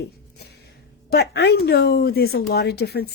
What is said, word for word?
But I know there's a lot of different